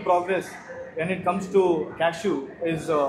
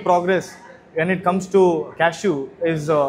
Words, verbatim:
progress when it comes to cashew is uh,